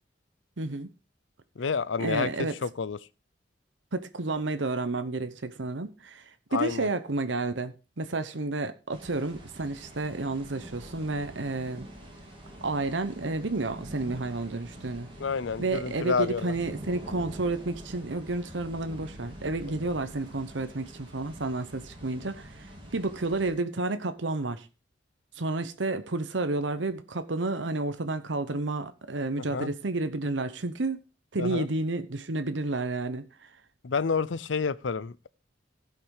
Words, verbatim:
Hı hı. Ve Ee, hani herkes şok evet. olur. Pati kullanmayı da öğrenmem gerekecek sanırım. Bir de şey Aynen. aklıma geldi. Mesela şimdi atıyorum sen işte yalnız yaşıyorsun ve e, ailen e, bilmiyor senin bir hayvana dönüştüğünü. Aynen. Ve eve Görüntülü gelip arıyorlar. hani seni kontrol etmek için, yok görüntü aramalarını boş ver. Eve geliyorlar seni kontrol etmek için falan senden ses çıkmayınca. Bir bakıyorlar evde bir tane kaplan var. Sonra işte polisi arıyorlar ve bu kaplanı hani ortadan kaldırma e, Aha. mücadelesine girebilirler. Çünkü seni Aha. yediğini düşünebilirler yani. Ben orada şey yaparım.